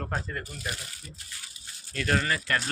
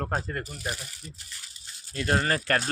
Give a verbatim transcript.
কাছে দেখুন দেখাচ্ছি এই ধরনের ক্যাটলগ